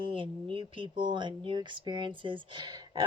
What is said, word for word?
and new people and new experiences. And